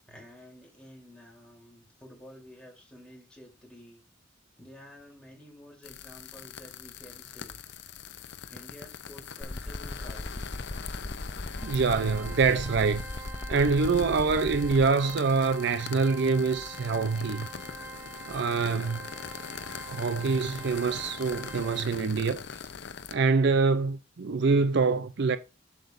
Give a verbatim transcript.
And in um, football, we have Sunil Chetri. There are many more examples that we can say. India's sports culture is rising. Yeah, yeah, that's right. And you know, our India's uh, national game is hockey. Um Hockey is famous, so famous in India. And uh, we talk like